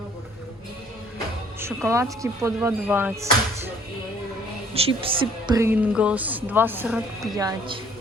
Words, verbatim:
Шоколадки по два двадцять. Чипсы Принглс два сорок пять.